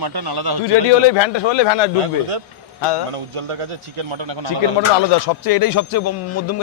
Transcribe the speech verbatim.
Mutton আলাদা হচ্ছে। তুই রেডি হলে ভ্যানটা সরলে ভ্যান আর ঢুকবে। মানে উজ্জ্বলদার কাছে চিকেন মটন এখন চিকেন মটন আলাদা, সবচেয়ে এটাই সবচেয়ে মধ্যম